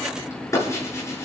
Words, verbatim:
(no speech)